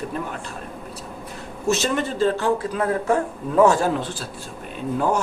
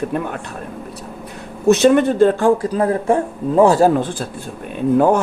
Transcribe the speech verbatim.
कितने में, अठारह में बेचा। क्वेश्चन में जो दे रखा वो कितना दे रखा, नौ हजार नौ सौ छत्तीस रुपये, नौ